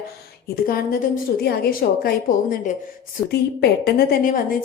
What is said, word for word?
ഇത് കാണുന്നതും ശ്രുതി ആകെ ഷോക്കായി പോകുന്നുണ്ട്. ശ്രുതി പെട്ടെന്ന് തന്നെ വന്ന്